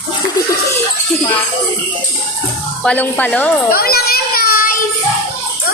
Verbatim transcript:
Palong-palong. Go lang, M, guys!